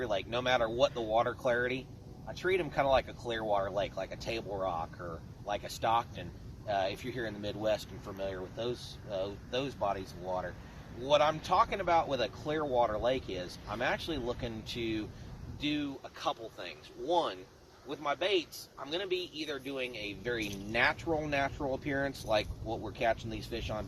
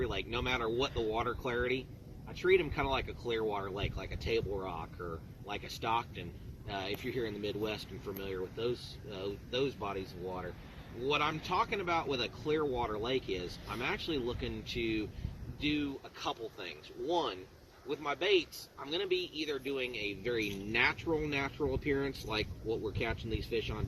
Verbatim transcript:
Like no matter what the water clarity, I treat them kind of like a Clearwater Lake, like a Table Rock or like a Stockton. Uh, if you're here in the Midwest and familiar with those uh, those bodies of water, what I'm talking about with a Clearwater Lake is I'm actually looking to do a couple things. One, with my baits, I'm going to be either doing a very natural, natural appearance, like what we're catching these fish on